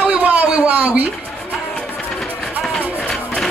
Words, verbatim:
Wowie, wowie, wowie.